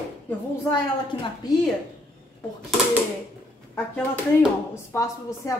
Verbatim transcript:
Eu vou usar ela aqui na pia, porque aqui ela tem, ó, o espaço para você